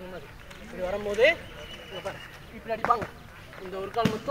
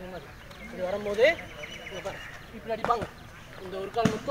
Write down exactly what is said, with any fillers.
இப்படி வரும்போது பின்னாடி பாங்க இந்த ஒரு கால் மட்டும்